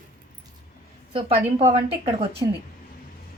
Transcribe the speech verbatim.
So పదింపావు అంటే ఇక్కడికి వచ్చింది.